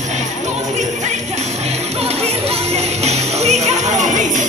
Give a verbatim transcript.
Lord, we thank you. Lord, we love you. We got no reason.